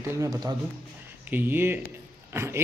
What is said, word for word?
detail में बता दूं कि ये